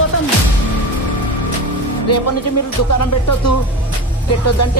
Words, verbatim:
రేపటి నుంచి మీరు దుకాణం పెట్టొద్దు పెట్టొద్దు అంటే